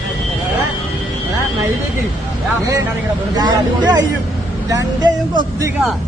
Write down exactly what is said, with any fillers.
രണ്ടേയും കൊത്തിക്ക